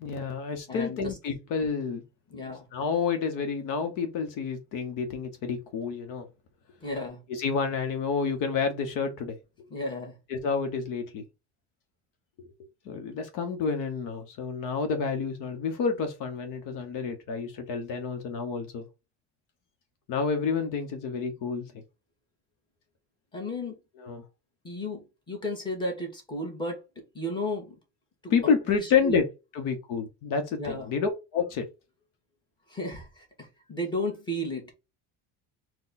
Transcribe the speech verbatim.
Yeah, I still And think this, people yeah, now it is very now people see think they think it's very cool, you know. yeah, You see one anime, oh, you can wear this shirt today. yeah, This is how it is lately. So it has come to an end now. So now the value is not. Before it was fun when it was underrated. I used to tell then also, now also. Now everyone thinks it's a very cool thing. I mean, No. you you can say that it's cool, but you know, to People pretend appreciate, it to be cool. That's the thing. yeah, They don't watch it. they don't feel it.